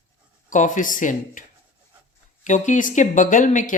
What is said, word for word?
coefficient, क्योंकि इसके बगल में क्या